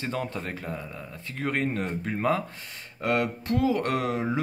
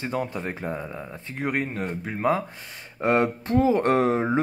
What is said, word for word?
précédente avec la, la, la figurine Bulma, euh, pour euh, le